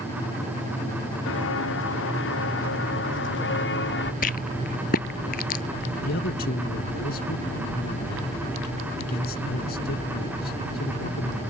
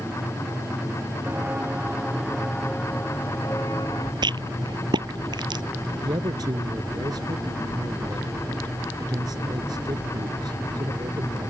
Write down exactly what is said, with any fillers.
The other two were graceful but calm today, against the big stiff breeze to the open window.